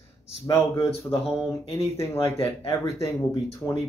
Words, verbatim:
smell goods for the home, anything like that. Everything will be twenty